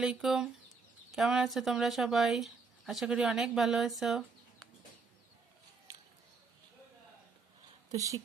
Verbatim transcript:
আসসালামাইকুম, কেমন আছো তোমরা সবাই? আশা করি অনেক ভালো আছো। তো